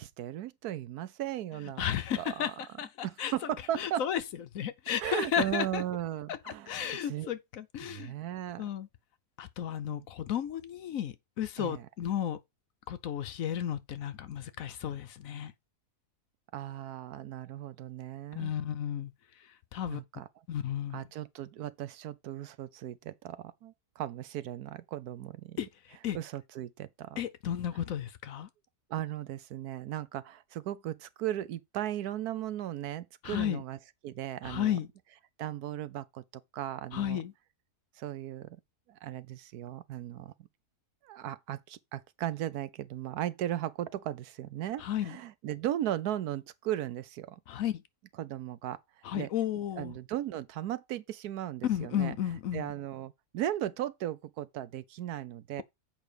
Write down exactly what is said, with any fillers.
してる人いませんよ、なんか。そっか、そうですよね。うーん。そっぜか。ねうえ。ん。あと、あの、子供にえ嘘え。のことを教えるのってなんか難しそうですね。ああ、なるほどうーね。ん。多分なんか、うあ、ん。ちょっと私ちょっと嘘ついてたかもしれない、子供え、に。え、嘘ついてた。え、どんなことですか？あのですね、なんかすごく作るいっぱいいろんなものをね、作るはい。のが好きで、あの、はい。段ボール箱とか、あの、はい。そういうあれですよ、あの、あ空き空き缶じゃないけど、ま、空いてる箱とかですよね。はい。で、どんどんどんどん作るんですよ、はい。子供が。はい。で、あおお。の、どんどん溜まっていってしまうんでうんうんすよね。で、うんうん。あの、全部取っておくことはできないので